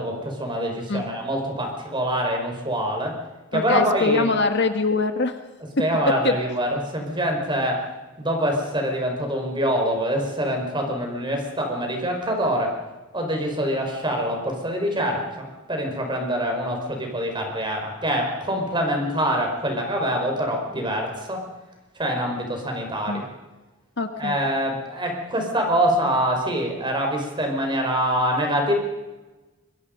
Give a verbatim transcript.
un personaggio decisione mm. molto particolare e inusuale. Che okay, però poi, spieghiamo al reviewer. Spieghiamo al reviewer, semplicemente dopo essere diventato un biologo ed essere entrato nell'università come ricercatore, ho deciso di lasciare la borsa di ricerca per intraprendere un altro tipo di carriera, che è complementare a quella che avevo, però diversa, cioè in ambito sanitario. Okay. E, e questa cosa, sì, era vista in maniera negativa,